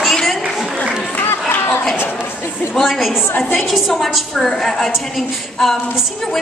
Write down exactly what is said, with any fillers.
Eden? Okay. Well, anyways, uh, thank you so much for uh, attending. Um, the senior